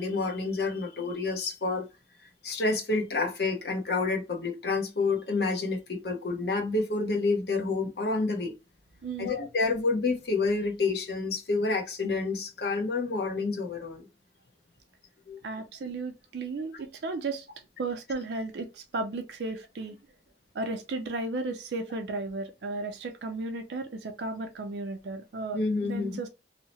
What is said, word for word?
Monday mornings are notorious for stress filled traffic and crowded public transport. Imagine if people could nap before they leave their home or on the way. I Mm. think there would be fewer irritations, fewer accidents, calmer mornings overall. Absolutely. It's not just personal health, it's public safety. A rested driver is safer driver. A rested commuter is a calmer commuter. Uh, then Mm-hmm.